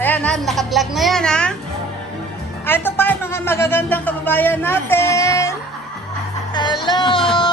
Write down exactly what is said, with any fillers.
Ayan ha, naka-vlog na yan ha. Ito pa yung mga magagandang kababayan natin. Hello!